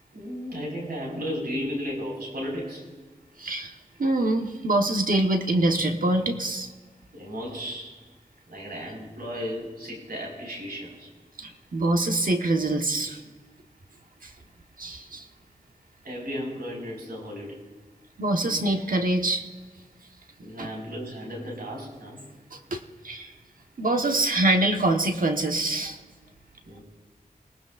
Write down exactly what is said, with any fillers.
Mm, I think the employers deal with like office politics. Hmm. Bosses deal with industrial politics. Remotes, like an employee seek the appreciations. Bosses seek results. Every employee needs the holiday. Bosses need courage. The employees handle the task now. Bosses handle consequences.